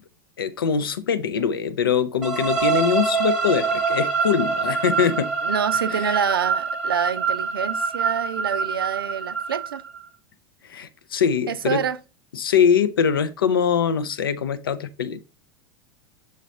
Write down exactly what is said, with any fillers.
Es como un superhéroe, pero como que no tiene ni un superpoder, es cool nomás. No, sí tiene la, la inteligencia y la habilidad de las flechas. Sí, Eso pero era. sí, pero no es como, no sé, como estas otras películas.